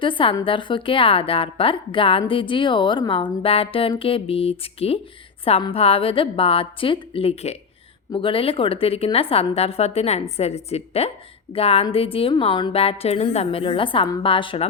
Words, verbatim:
संदर्भ के आधार पर गांधी जी और माउंटबैटन के बीच की संभावित बातचीत लिखे. മുകളിൽ കൊടുത്തിരിക്കുന്ന സന്ദർഭത്തിനനുസരിച്ചിട്ട് ഗാന്ധിജിയും മൗണ്ട് ബാറ്റനും തമ്മിലുള്ള സംഭാഷണം